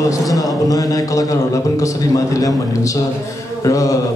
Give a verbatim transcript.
सोचना अब नयाँ नयाँ कलाकारहरूलाई पनि कसरी माथि ल्याऊँ भन्ने हुन्छ र